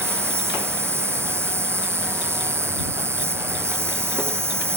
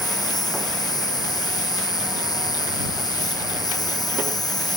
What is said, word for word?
(no speech)